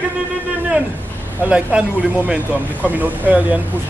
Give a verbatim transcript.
I like unruly momentum. They're coming out early and pushing.